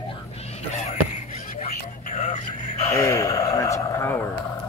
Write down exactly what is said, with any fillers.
Hey, magic power.